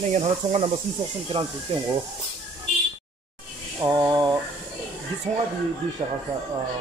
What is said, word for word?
Ningen har songa number sum sum kiran tu. Oh, di songa di di shaka